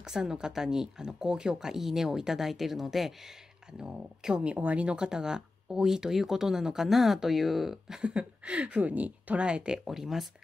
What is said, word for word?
たくさんの方にあの高評価、いいねをいただいているので、あの興味おありの方が多いということなのかなというふうに捉えております。